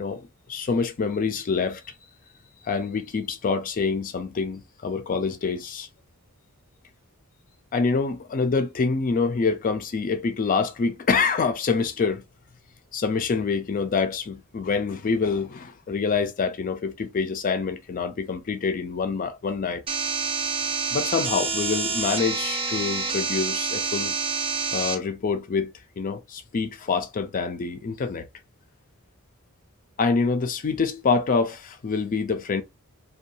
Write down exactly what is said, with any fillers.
you know so much memories left, and we keep start saying something our college days. And you know another thing, you know here comes the epic last week of semester submission week. You know that's when we will realize that you know fifty page assignment cannot be completed in one ma- one night, but somehow we will manage to produce a full uh, report with you know speed faster than the internet. And you know the sweetest part of will be the friend